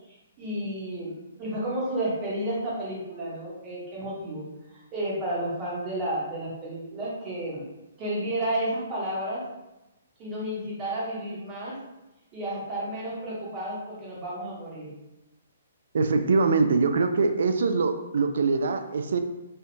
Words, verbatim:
Y, y fue como su despedida a esta película, ¿no? Qué, qué emotivo eh, para los fans de, la, de las películas que, que él diera esas palabras y nos incitara a vivir más y a estar menos preocupados porque nos vamos a morir. Efectivamente, yo creo que eso es lo, lo que le da ese